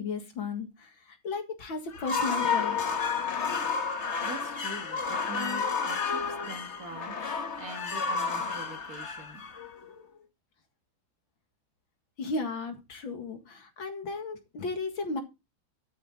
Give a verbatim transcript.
Previous one, like it has a personal drive. That's true. At night, it keeps them calm and they come on to a vacation. Yeah, true. And then there is a